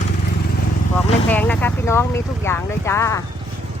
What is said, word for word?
ของไม่แพงนะคะพี่น้องมีทุกอย่างเลยจ้า